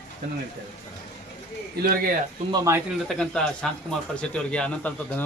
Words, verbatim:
ಚೆನ್ನಾಗಿ ನಡೀತಾ ಇದೆ. ಇಲ್ಲಿವರೆಗೆ ತುಂಬ ಮಾಹಿತಿ ನೀಡಿರ್ತಕ್ಕಂಥ ಶಾಂತಕುಮಾರ್ ಪರಿಷತ್ತಿ ಅವರಿಗೆ ಅನಂತ ಧನ್ಯವಾದ.